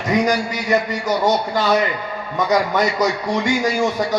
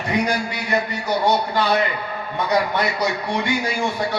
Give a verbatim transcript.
यकीनन बीजेपी को रोकना है, मगर मैं कोई कूली नहीं हो सकता।